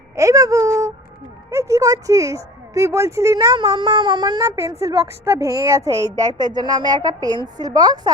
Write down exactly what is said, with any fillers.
এই বাবু, এই কি করছিস? তুই বলছিলি না মাম্মা আমার না পেন্সিল বক্সটা ভেঙে গেছে, এই দেখ তোর জন্য আমি একটা পেন্সিল বক্স